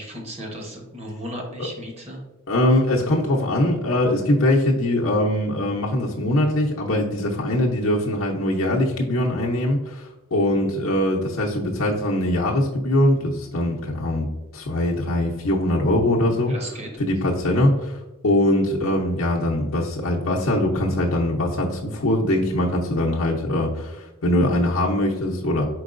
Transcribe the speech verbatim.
Wie funktioniert das? Nur monatlich Miete? Ähm, es kommt drauf an. Äh, es gibt welche, die ähm, äh, machen das monatlich, aber diese Vereine, die dürfen halt nur jährlich Gebühren einnehmen. Und äh, das heißt, du bezahlst dann eine Jahresgebühr, das ist dann, keine Ahnung, zweihundert, dreihundert, vierhundert Euro oder Ja, so das geht. für die Parzelle. Und ähm, ja, dann was halt Wasser, du kannst halt dann Wasserzufuhr, denke ich mal, kannst du dann halt, äh, wenn du eine haben möchtest oder